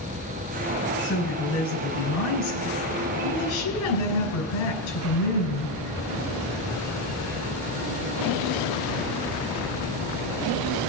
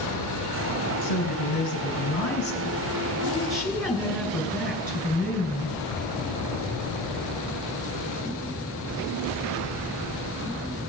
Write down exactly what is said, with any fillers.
Somebody lives at the demise of it. I mean, she had to have her back to the moon.